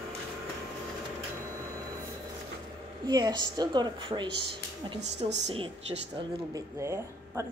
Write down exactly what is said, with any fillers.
Yeah, still got a crease. I can still see it just a little bit there, but